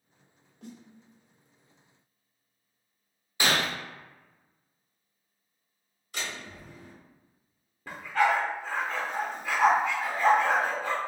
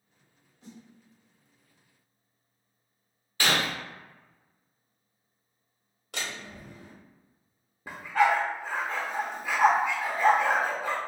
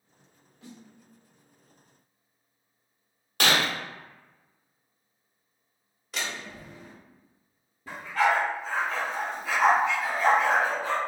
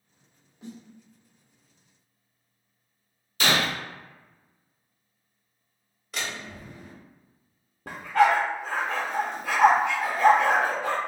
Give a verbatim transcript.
(no speech)